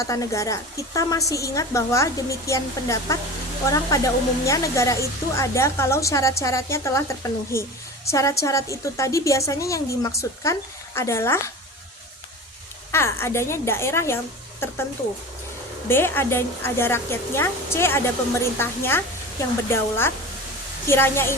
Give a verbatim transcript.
tata negara. Kita masih ingat bahwa demikian pendapat orang pada umumnya, negara itu ada kalau syarat-syaratnya telah terpenuhi. Syarat-syarat itu tadi biasanya yang dimaksudkan adalah A. Adanya daerah yang tertentu, B. Ada, ada rakyatnya, C. Ada pemerintahnya yang berdaulat. Kiranya